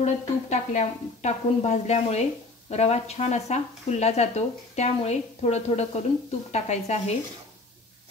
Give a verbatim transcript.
थोडं तूप टाकल्या टाकून भाजल्यामुळे रवा छान असा फुलला जातो, त्यामुळे थोडं थोडं करून तूप टाकायचं आहे।